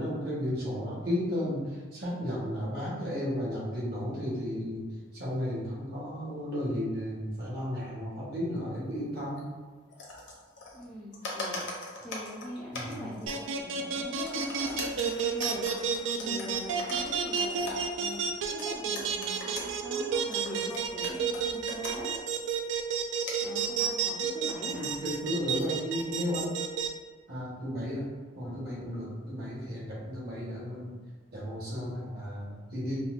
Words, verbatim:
Trong cái quyển sổ nó ký tên xác nhận là bác với em là nhận tiền đủ thì thì sau này không có vấn đề gì để phải lo ngại mà pháp lý nữa, em yên tâm. Ừm, rồi, thì khi anh các bạn sẽ Ừm, thì thứ Bảy vậy nhiêu anh? À, thứ Bảy à? Rồi thứ Bảy cũng được, thứ Bảy thì hẹn gặp thứ Bảy để mình nhận hồ sơ hoặc là chi tiết.